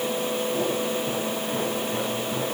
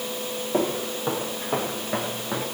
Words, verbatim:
(no speech)